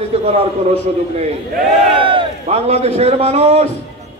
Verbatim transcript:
করার কোনো সুযোগ নেই। বাংলাদেশের মানুষ